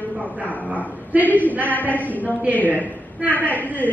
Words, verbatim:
爆炸，好不好？所以就请大家带行动电源。那再就是